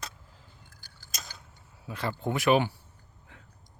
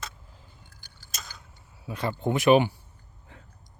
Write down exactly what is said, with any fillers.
นะครับคุณผู้ชม